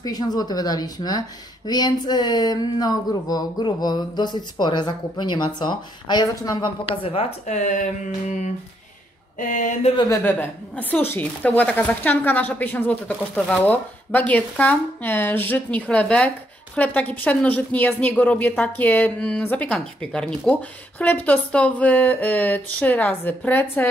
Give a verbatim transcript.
pięćdziesiąt złotych wydaliśmy, więc yy, no grubo, grubo, dosyć spore zakupy, nie ma co. A ja zaczynam Wam pokazywać. Yy, yy, be, be, be, be. Sushi, to była taka zachcianka nasza, pięćdziesiąt złotych to kosztowało. Bagietka, yy, żytni chlebek. Chleb taki pszenno-żytni, ja z niego robię takie mm, zapiekanki w piekarniku. Chleb tostowy, yy, trzy razy precel.